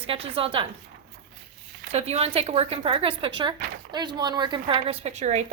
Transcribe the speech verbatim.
sketch is all done. So if you want to take a work in progress picture, there's one work in progress picture right there.